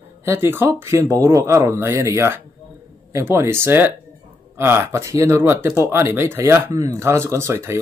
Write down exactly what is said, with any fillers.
he ti khop khian boruak aron nei ania engpo ni se à pathian ruat te po ani mai thaya hm kha chu kan soi thei